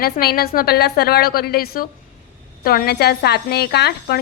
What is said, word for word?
Minus માઇનસનો પહેલાં સરવાળો કરી દઈશું. ત્રણ ને ચાર સાત ને એક આઠ, પણ